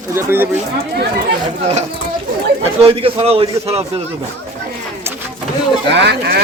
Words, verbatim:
ওইদিকে ছড়াও ওইদিকে ছড়াও